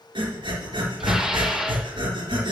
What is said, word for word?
(no speech)